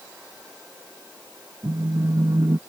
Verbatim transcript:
(no speech)